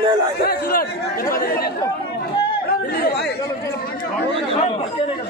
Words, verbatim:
लाए